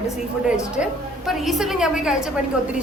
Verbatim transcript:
Sea food കഴിച്ചിട്ട്. ഇപ്പൊ recent ഞാൻ പോയി കഴിച്ചപ്പോൾ എനിക്ക് ഒത്തിരി